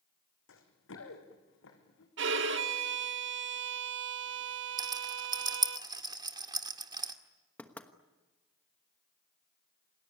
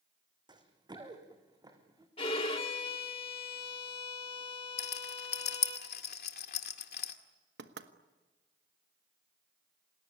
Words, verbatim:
(no speech)